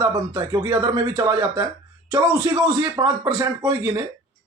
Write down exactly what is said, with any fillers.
बनता है, क्योंकि अदर में भी चला जाता है। चलो उसी को उसी पाँच परसेंट को ही गिने,